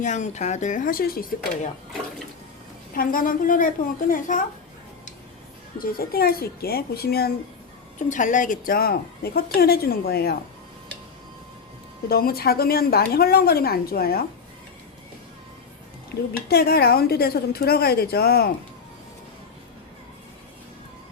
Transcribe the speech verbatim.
그냥 다들 하실 수 있을 거예요. 담가놓은 플로럴 폼을 꺼내서 이제 세팅할 수 있게 보시면 좀 잘라야겠죠. 네, 커팅을 해주는 거예요. 너무 작으면 많이 헐렁거리면 안 좋아요. 그리고 밑에가 라운드 돼서 좀 들어가야 되죠.